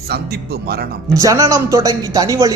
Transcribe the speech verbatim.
சந்திப்பு மரணம். ஜனனம் தொடங்கி தனிவழி